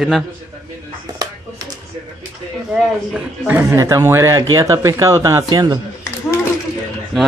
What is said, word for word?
¿No? Estas mujeres aquí hasta pescado están haciendo.